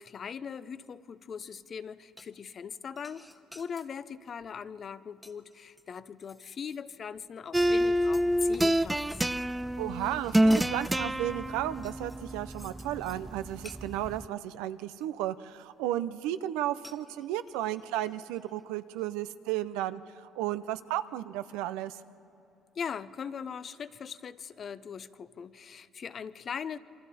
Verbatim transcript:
kleine Hydrokultursysteme für die Fensterbank oder vertikale Anlagen gut, da du dort viele Pflanzen auf wenig Raum ziehen kannst. Oha, viele Pflanzen auf wenig Raum, das hört sich ja schon mal toll an. Also es ist genau das, was ich eigentlich suche. Und wie genau funktioniert so ein kleines Hydrokultursystem dann? Und was braucht man dafür alles? Ja, können wir mal Schritt für Schritt äh, durchgucken. Für ein kleines